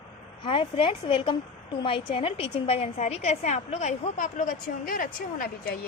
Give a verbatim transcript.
Hi friends, welcome to my channel teaching bye Ansari. कैसे हैं आप लोग? आई होप आप लोग अच्छे होंगे और अच्छे होना भी चाहिए।